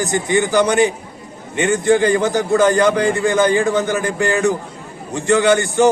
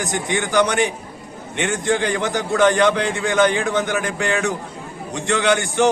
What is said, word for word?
తీరుతామని నిరుద్యోగ యువతకు కూడా యాభై ఐదు వేల ఏడు వందల డెబ్బై ఏడు ఉద్యోగాలు ఇస్తూ